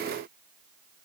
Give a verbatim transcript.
(no speech)